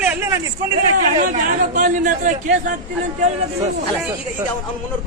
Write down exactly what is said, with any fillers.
ಅಲ್ಲೇ ನಾನು ಇಸ್ಕೊಂಡಿದ್ರೆ ಕೇಸ್ ಆಗ್ತೀನಿ ಅಂತ ಹೇಳಿ